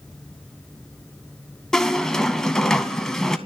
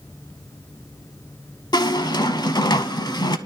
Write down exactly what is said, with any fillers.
(no speech)